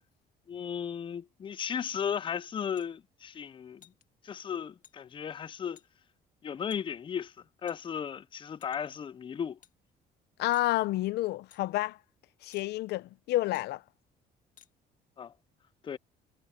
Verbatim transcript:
嗯，你其实还是挺，就是感觉还是有那么一点意思，但是其实答案是麋鹿。啊，麋鹿，好吧，谐音梗又来了。啊。对，